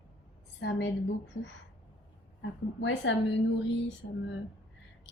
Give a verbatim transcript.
Ça m'aide beaucoup. Ouais, ça me nourrit, ça me...